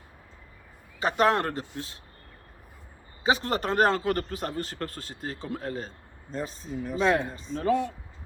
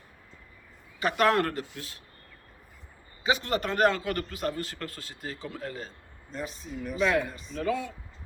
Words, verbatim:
Qu'attendre de plus? Qu'est-ce que vous attendez encore de plus avec une superbe société comme elle est? Merci, merci. Mais merci. Nous allons